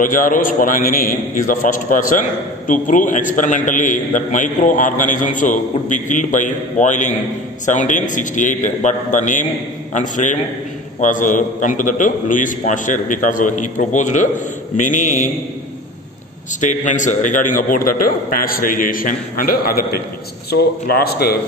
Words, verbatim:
Lazaro Spallanzani is the first person to prove experimentally that microorganisms could be killed by boiling seventeen sixty-eight, but the name and frame was uh, come to that uh, Louis Pasteur, because uh, he proposed uh, many statements uh, regarding about that uh, pasteurization and uh, other techniques. So last uh,